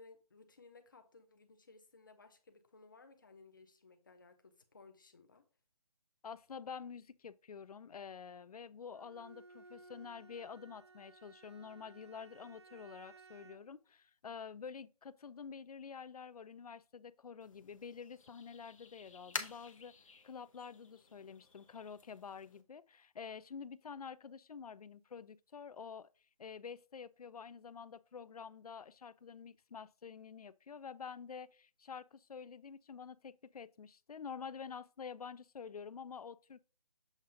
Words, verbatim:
Rutinine kattığın gün içerisinde başka bir konu var mı kendini geliştirmekle alakalı spor dışında? Aslında ben müzik yapıyorum, eee, ve bu alanda profesyonel bir adım atmaya çalışıyorum. Normalde yıllardır amatör olarak söylüyorum. Eee, böyle katıldığım belirli yerler var. Üniversitede koro gibi, belirli sahnelerde de yer aldım. Bazı klaplarda da söylemiştim, karaoke bar gibi. Eee, şimdi bir tane arkadaşım var benim prodüktör. O, eee, beste yapıyor ve aynı zamanda programda şarkıların mix mastering'ini yapıyor ve ben de şarkı söylediğim için bana teklif etmişti. Normalde ben aslında yabancı söylüyorum ama o Türk